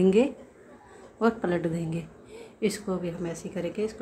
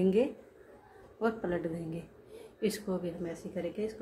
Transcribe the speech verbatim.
देंगे और पलट देंगे। इसको भी हम ऐसे करके इसको